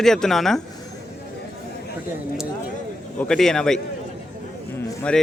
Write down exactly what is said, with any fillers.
చెప్తున్నావునా? ఒకటి ఎనభై. మరి